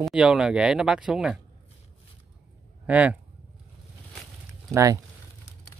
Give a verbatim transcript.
vô là rễ nó bắt xuống nè ha. Đây